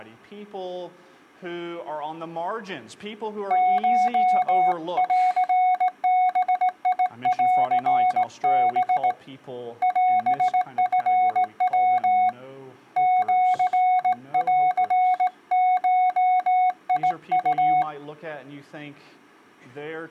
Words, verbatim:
people who are on the margins, people who are easy to overlook. I mentioned Friday night in Australia, we call people in this kind of category, we call them no-hopers. No-hopers. These are people you might look at and you think they're